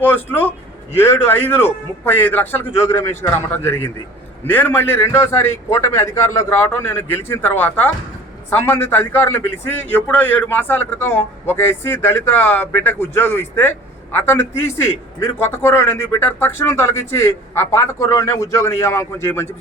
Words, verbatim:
పోస్టులు ఏడు ఐదులు ముప్పై ఐదు లక్షలకు జోగి రమేష్ గారు అమ్మటం జరిగింది. నేను మళ్ళీ రెండోసారి కూటమి అధికారంలోకి రావడం, నేను గెలిచిన తర్వాత సంబంధిత అధికారులను పిలిచి ఎప్పుడో ఏడు మాసాల క్రితం ఒక ఎస్సీ దళిత బిడ్డకు ఉద్యోగం ఇస్తే అతన్ని తీసి మీరు కొత్త కుర్రోడిని ఎందుకు పెట్టారు, తక్షణం తొలగించి ఆ పాత కుర్రోడినే ఉద్యోగ నియామకం చేయమని చెప్పి